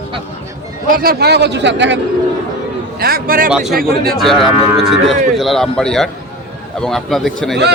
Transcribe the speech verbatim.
ফাঁকা করছো স্যার, দেখেন একবারে বাছুরগুলো দিচ্ছে রামনগর জেলার আমবাড়ি হাট এবং আপনারা দেখছেন এই